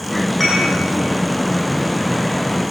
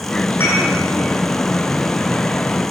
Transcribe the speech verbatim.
(no speech)